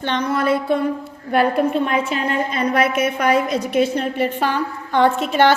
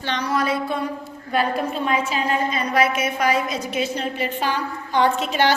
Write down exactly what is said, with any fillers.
अस्सलामुअलैकुम, welcome to my channel N Y के five educational platform. आज की क्लास